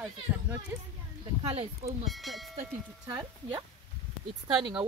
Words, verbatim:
As you can notice, the color is almost starting to turn. Yeah, it's turning away.